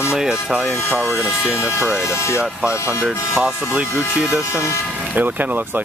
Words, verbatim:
Only Italian car we're going to see in the parade, a Fiat five hundred, possibly Gucci edition. It kind of looks like